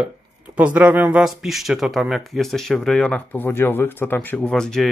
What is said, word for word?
Pozdrawiam Was, piszcie to tam, jak jesteście w rejonach powodziowych, co tam się u Was dzieje.